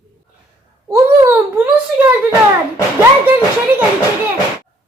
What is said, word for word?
Oğlum bu nasıl geldiler? Gel gel içeri gel içeri.